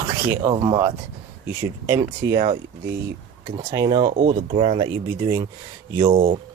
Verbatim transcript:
bucket of mud. You should empty out the container or the ground that you'll be doing your